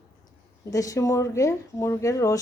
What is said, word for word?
দেশি মুরগির মুরগির রোস্ট